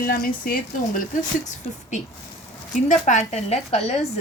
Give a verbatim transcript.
எல்லாமே சேர்த்து உங்களுக்கு சிக்ஸ் ஃபிஃப்டி. இந்த பேட்டர்னில் கலர்ஸ்